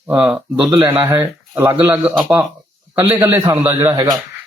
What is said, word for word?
ਦੁੱਧ ਲੈਣਾ ਹੈ, ਅਲੱਗ ਅਲੱਗ ਆਪਾਂ ਕੱਲੇ ਕੱਲੇ ਥਣ ਦਾ ਜਿਹੜਾ ਹੈਗਾ